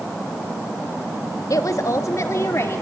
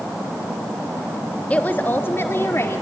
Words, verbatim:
It was ultimately arranged